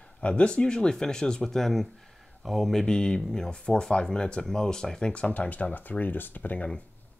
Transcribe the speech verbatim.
Uh, this usually finishes within, oh, maybe, you know, four or five minutes at most. I think sometimes down to three, just depending on